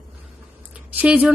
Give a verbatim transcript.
সেই জন্য